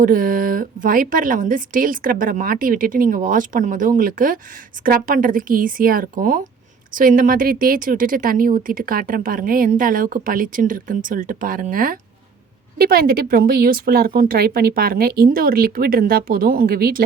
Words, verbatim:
ஒரு வைப்பரில் வந்து ஸ்டீல் ஸ்க்ரப்பரை மாட்டி விட்டுட்டு நீங்கள் வாஷ் பண்ணும்போது உங்களுக்கு ஸ்க்ரப் பண்ணுறதுக்கு ஈஸியாக இருக்கும். ஸோ இந்த மாதிரி தேய்ச்சி விட்டுட்டு தண்ணி ஊற்றிட்டு காட்டுறேன் பாருங்கள் எந்த அளவுக்கு பளிச்சுன்னு இருக்குன்னு சொல்லிட்டு பாருங்கள். கண்டிப்பாக இந்த டிப் ரொம்ப யூஸ்ஃபுல்லாக இருக்கும். ட்ரை பண்ணி பாருங்கள். இந்த ஒரு லிக்விட் இருந்தால் போதும் உங்கள் வீட்டில்